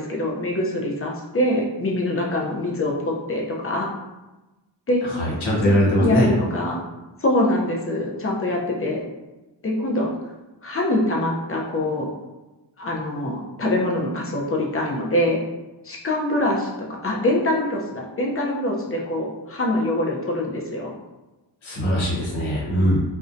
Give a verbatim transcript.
すけど、目薬さして、耳の中の水を取ってとか、で、はい、ちゃんとやられてますやるね。のがそうなんです。ちゃんとやってて。で、今度、歯に溜まったこう、あの、食べ物のカスを取りたいので、歯間ブラシとか、あ、デンタルフロスだ。デンタルフロスでこう、歯の汚れを取るんですよ。素晴らしいですね。うん。